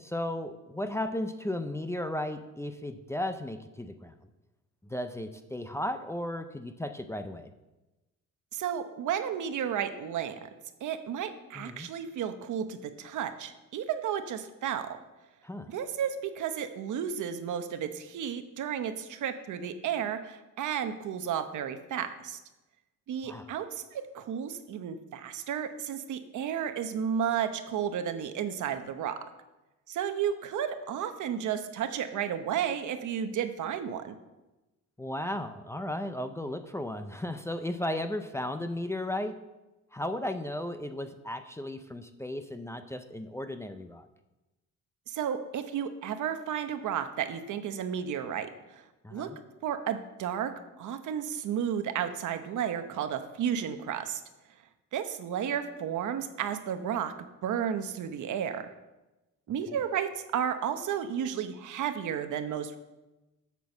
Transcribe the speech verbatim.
So, what happens to a meteorite if it does make it to the ground? Does it stay hot or could you touch it right away? So, when a meteorite lands, it might Hmm. actually feel cool to the touch, even though it just fell. Huh. This is because it loses most of its heat during its trip through the air and cools off very fast. The Wow. outside cools even faster since the air is much colder than the inside of the rock. So, you could often just touch it right away if you did find one. Wow. All right. I'll go look for one. So, if I ever found a meteorite, how would I know it was actually from space and not just an ordinary rock? So, if you ever find a rock that you think is a meteorite, Uh huh. look for a dark, often smooth outside layer called a fusion crust. This layer forms as the rock burns through the air. Okay. Meteorites are also usually heavier than most